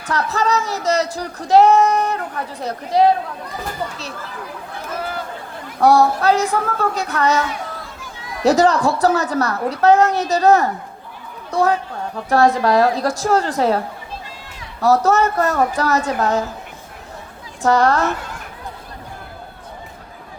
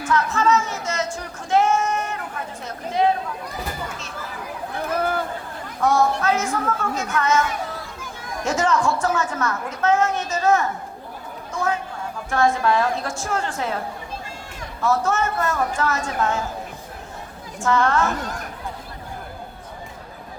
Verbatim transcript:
자, 파랑이들 줄 그대로 가주세요. 그대로 가고 손목 뽑기. 어, 빨리 손목 뽑기 가요. 얘들아, 걱정하지 마. 우리 빨강이들은 또 할 거야. 걱정하지 마요. 이거 치워주세요. 어, 또 할 거야. 걱정하지 마요. 자.